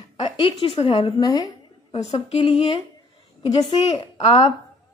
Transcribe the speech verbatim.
एक चीज़ का ध्यान रखना है सबके लिए कि जैसे आप